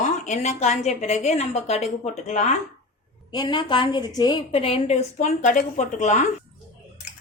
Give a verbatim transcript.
எண்ணெய் காஞ்ச பிறகு நம்ம கடுகு போட்டுக்கலாம். எண்ணெய் காஞ்சிருச்சு. இப்போ ரெண்டு ஸ்பூன் கடுகு போட்டுக்கலாம்.